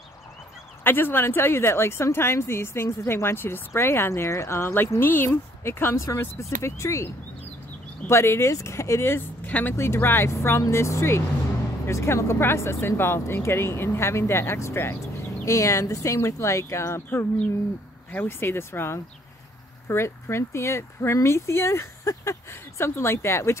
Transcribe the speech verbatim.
I just want to tell you that, like, sometimes these things that they want you to spray on there, uh, like neem, it comes from a specific tree. But it is, it is chemically derived from this tree. There's a chemical process involved in getting, in having that extract. And the same with, like, uh, per, I always say this wrong, Perinthian, Promethean, something like that, which